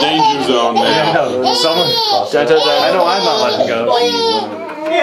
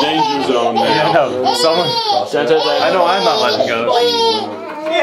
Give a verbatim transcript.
Danger zone now. Yeah, someone. I know I'm not letting go.